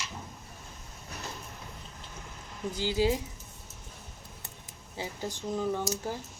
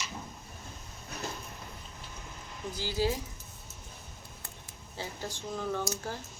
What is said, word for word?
জিরে, একটা শুকনো লঙ্কা,